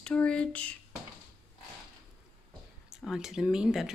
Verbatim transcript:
storage. Onto the main bedroom.